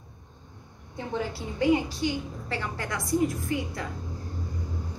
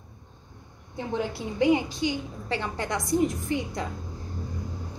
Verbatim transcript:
Tem um buraquinho bem aqui, vou pegar um pedacinho de fita